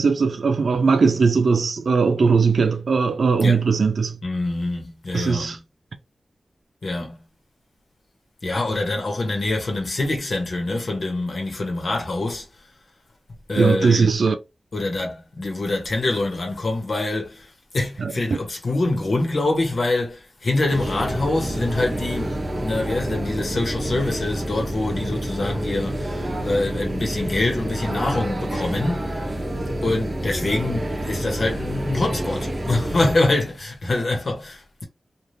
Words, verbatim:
selbst auf, auf, auf Magistriz, so dass äh, Obdachlosigkeit äh, äh, omnipräsent ja. ist. Mm, ja, das ja. ist. Ja. Ja, oder dann auch in der Nähe von dem Civic Center, ne, von dem, eigentlich von dem Rathaus. Äh, ja, das ist. Äh, oder da, wo der Tenderloin rankommt, weil, ja. für den obskuren Grund, glaube ich, weil hinter dem Rathaus sind halt die, na, wie heißt denn, diese Social Services, dort, wo die sozusagen ihr äh, ein bisschen Geld und ein bisschen Nahrung bekommen. Und deswegen ist das halt ein Hotspot. weil, weil das ist einfach.